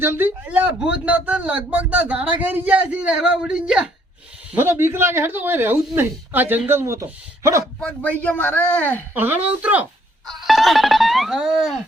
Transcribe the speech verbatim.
જલ્દી અલ્યા ભૂત ન તો લગભગ તો ઝાડા કરી ગયા છે રહેવા ઉડી ગયા મને બીક લાગે હેડ તો કોઈ રહેવું જ નહીં આ જંગલમાં તો હડો પગ ભાઈ ગયો મારે હડો ઉતરો